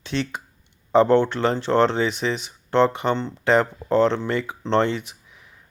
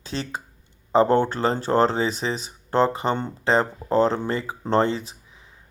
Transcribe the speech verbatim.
think about lunch or races, talk, hum, tap, or make noise.